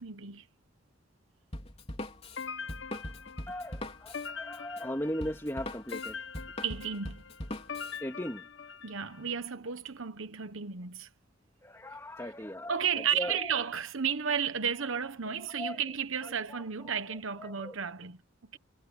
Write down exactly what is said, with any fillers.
maybe. How many minutes we have completed? eighteen. eighteen? Yeah, we are supposed to complete thirty minutes. thirty, yeah. Okay, I will talk. So meanwhile, there's a lot of noise, so you can keep yourself on mute. I can talk about traveling. Okay.